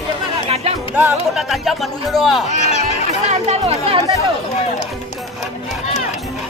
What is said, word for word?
Nah, aku tak tajam manunya doang. Asal hantar lu, asal hantar lu.